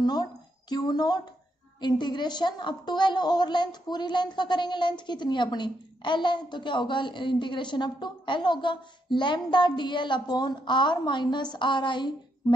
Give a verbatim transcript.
Note Q note integration up to L over length, पूरी length का करेंगे, length कितनी अपनी एल है तो क्या होगा इंटीग्रेशन अप टू एल होगा। Lambda D L upon are minus are I